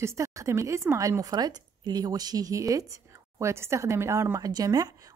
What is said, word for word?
تستخدم الإز مع المفرد اللي هو she he it، وتستخدم الآر مع الجمع،